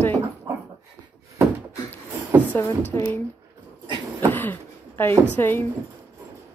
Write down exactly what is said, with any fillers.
sixteen, seventeen, eighteen,